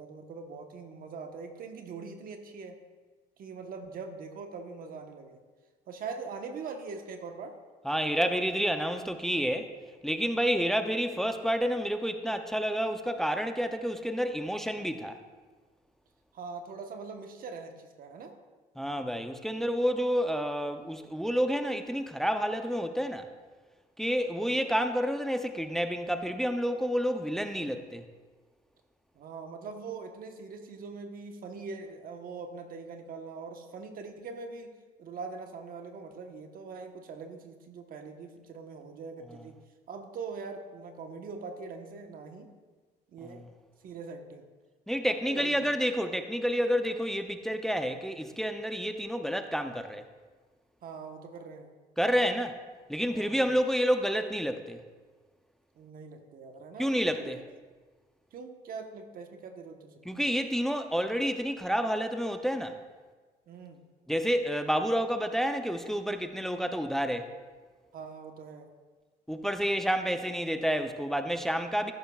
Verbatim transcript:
तो मेरे को तो बहुत ही मज़ा आता है। एक तो इनकी जोड़ी इतनी अच्छी है कि मतलब जब देखो तभी मज़ा आने लगे, और शायद आने भी वाली है इसका एक और पार्ट। हाँ, हेरा फेरी थ्री अनाउंस तो की है, लेकिन भाई हेरा फेरी फर्स्ट पार्ट है ना, मेरे को इतना अच्छा लगा। उसका कारण क्या था कि उसके अंदर इमोशन भी था। हाँ, थोड़ा सा मतलब मिक्सचर है चीज़ का, है ना। हाँ भाई, उसके अंदर वो जो आ, उस वो लोग हैं ना, इतनी ख़राब हालत में होते हैं ना कि वो ये काम कर रहे होते ना ऐसे किडनैपिंग का, फिर भी हम लोगों को वो लोग विलन नहीं लगते। हाँ, मतलब वो इतने सीरियस चीज़ों में भी फनी है, वो अपना तरीका निकालना और फनी तरीके में भी रुला देना सामने वाले को। मतलब ये तो भाई कुछ अलग ही चीज़ थी जो पहले की पिक्चरों में हो जाया करती थी। अब तो यार ना कॉमेडी हो पाती है ढंग से, ना ही ये सीरियस एक्टिंग। नहीं, टेक्निकली अगर देखो टेक्निकली अगर देखो ये पिक्चर क्या है कि इसके अंदर ये तीनों गलत काम कर रहे हैं। हाँ, वो तो कर रहे हैं कर रहे हैं ना, लेकिन फिर भी हम लोग को ये लोग गलत नहीं लगते। नहीं लगते यार, है ना। क्यों नहीं लगते? क्यों, क्या लगता है इसमें, क्या जरूरत है? क्योंकि ये तीनों ऑलरेडी इतनी खराब हालत में होते हैं ना। जैसे बाबूराव का बताया ना कि उसके ऊपर कितने लोगों का तो उधार है। हाँ, वो तो है। ऊपर से ये श्याम पैसे नहीं देता है उसको, बाद में श्याम का भी